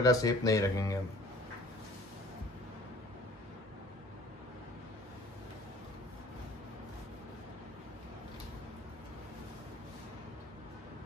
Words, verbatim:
Shape नहीं रखेंगे हम।